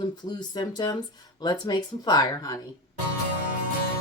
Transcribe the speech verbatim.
and flu symptoms. Let's make some fire, honey.